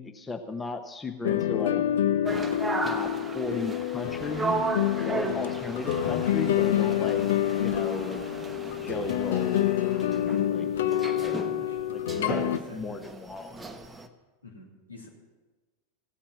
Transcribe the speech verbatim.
except I'm not super into like uh, forty country, like alternative countries. I don't like, you know, like jelly roll, like like more.